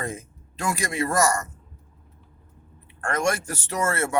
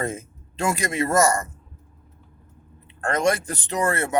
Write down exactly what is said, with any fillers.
Don't get me wrong. I like the story about